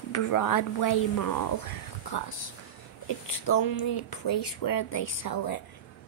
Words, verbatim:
Broadway Mall because it's the only place where they sell it.